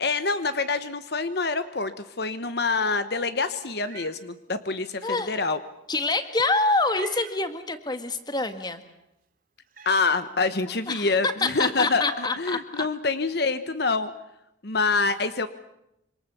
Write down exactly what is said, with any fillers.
É, não, na verdade não foi no aeroporto, foi numa delegacia mesmo, da Polícia Federal. Que legal! E você via muita coisa estranha? Ah, a gente via. Não tem jeito, não. Mas eu